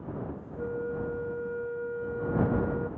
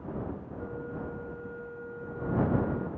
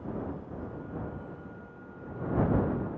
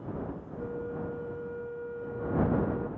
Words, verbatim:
(no speech)